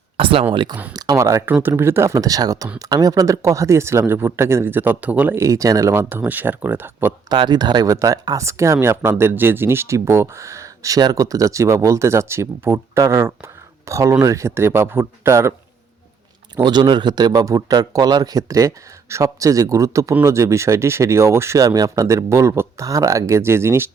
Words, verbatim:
আসসালামু আলাইকুম। আমার আরেকটা নতুন ভিডিওতে আপনাদের স্বাগতম। আমি আপনাদের কথা দিয়েছিলাম যে ভুট্টা কেন্দ্রিক যে তথ্যগুলো এই চ্যানেলের মাধ্যমে শেয়ার করে থাকবো। তারই ধারাবাহিকতায় আজকে আমি আপনাদের যে জিনিসটি শেয়ার করতে যাচ্ছি বা বলতে যাচ্ছি, ভুট্টার ফলনের ক্ষেত্রে বা ভুট্টার ওজনের ক্ষেত্রে বা ভুট্টার কলার ক্ষেত্রে সবচেয়ে যে গুরুত্বপূর্ণ যে বিষয়টি সেটি অবশ্যই আমি আপনাদের বলবো। তার আগে যে জিনিসটি